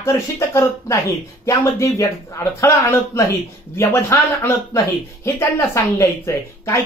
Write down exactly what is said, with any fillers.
आकर्षित करत नाहीत, त्यामध्ये अडथळा आणत नाहीत, व्यवधान आणत नाहीत, हे त्यांना सांगायचंय. काय